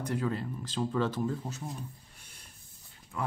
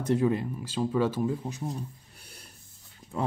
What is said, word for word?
T'es violet, donc si on peut la tomber, franchement...